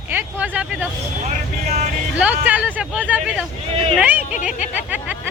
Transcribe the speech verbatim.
એક પોઝ આપી દો. બ્લોગ ચાલુ છે, પોઝ આપી દો. નહીં